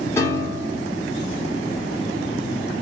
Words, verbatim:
(no speech)